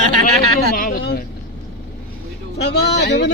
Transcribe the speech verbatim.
Sabah